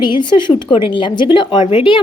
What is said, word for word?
রিলসও shoot করে নিলাম, যেগুলো অলরেডি